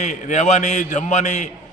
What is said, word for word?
રહેવાની જમવાની